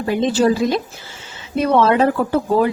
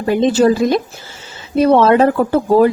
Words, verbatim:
ಬೆಳ್ಳಿ ಜ್ಯುವೆಲ್ರಿಲಿ ನೀವು ಆರ್ಡರ್ ಕೊಟ್ಟು ಗೋಲ್ಡ್